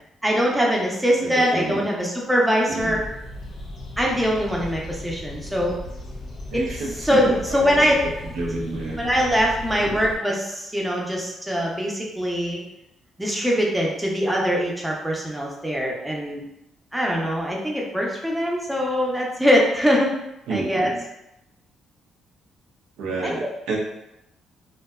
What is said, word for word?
I don't have an assistant, I don't have a supervisor. I'm the only one in my position. So it's so so when I when I left, my work was, you know, just uh, basically distributed to the other H R personnel there, and I don't know. I think it works for them, so that's it. I Mm. guess. I Right. think And